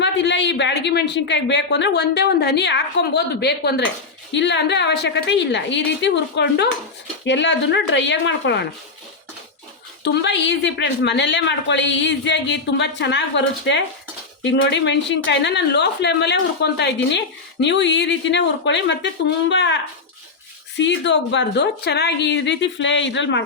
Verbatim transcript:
ಮತ್ತಿಲ್ಲ ಈ ಬ್ಯಾಡಗಿ ಮೆಣಸಿನ್ಕಾಯಿ ಬೇಕು ಅಂದರೆ ಒಂದೇ ಒಂದು ಹನಿ ಹಾಕ್ಕೊಬೋದು ಬೇಕು ಅಂದರೆ, ಇಲ್ಲ ಅಂದರೆ ಅವಶ್ಯಕತೆ ಇಲ್ಲ. ಈ ರೀತಿ ಹುರ್ಕೊಂಡು ಎಲ್ಲದನ್ನು ಡ್ರೈಯಾಗಿ ಮಾಡ್ಕೊಳ್ಳೋಣ. ತುಂಬ ಈಸಿ ಫ್ರೆಂಡ್ಸ್, ಮನೆಯಲ್ಲೇ ಮಾಡ್ಕೊಳ್ಳಿ, ಈಸಿಯಾಗಿ ತುಂಬ ಚೆನ್ನಾಗಿ ಬರುತ್ತೆ. ಈಗ ನೋಡಿ ಮೆಣಸಿನ್ಕಾಯಿನ ನಾನು ಲೋ ಫ್ಲೇಮಲ್ಲೇ ಹುರ್ಕೊತಾ ಇದ್ದೀನಿ. ನೀವು ಈ ರೀತಿಯೇ ಹುರ್ಕೊಳ್ಳಿ, ಮತ್ತು ತುಂಬ ಸೀದೋಗಬಾರ್ದು, ಚೆನ್ನಾಗಿ ಈ ರೀತಿ ಫ್ಲೇ ಇದ್ರಲ್ಲಿ ಮಾಡಿ